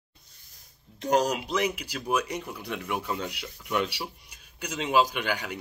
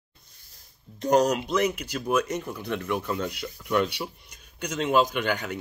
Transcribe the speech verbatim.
Don't blink, it's your boy Ink. Welcome to another video, welcome to another show. Continuing while today having